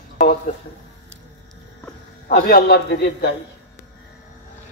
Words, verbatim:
আমি আল্লাহর দিনের দায়ী।